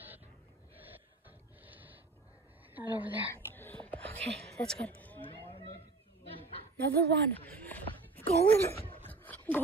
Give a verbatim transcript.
Not over there. Okay, that's good. Another run. Going.